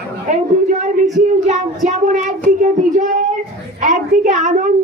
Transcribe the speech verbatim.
এই বিজয় মিছিল যেমন একদিকে বিজয়ের, একদিকে আনন্দ।